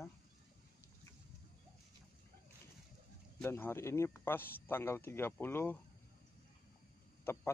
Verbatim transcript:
Dan hari ini pas tanggal tiga puluh tepat